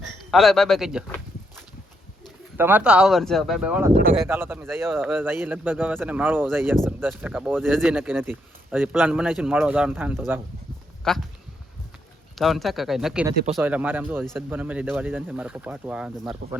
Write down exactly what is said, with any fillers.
હાલો bye bye કહીજો. તમારે તો આવર છે બાય બાય વાળા થોડો કઈ કાલો તમે જઈએ હવે જઈએ લગભગ હવે છે ને માળવો જઈએ એકસો દસ ટકા બહુ હજી નક્કી નથી. હજી પ્લાન બનાવીશું ને માળવો જવાનું થાય ને તો જાઉં કા જવાનું છે કે કઈ નક્કી નથી. પછી એટલે મારે આમ જો સદભાને મેલી દવા લીધા છે મારા પપ્પા હાટું આ મારા પપ્પાને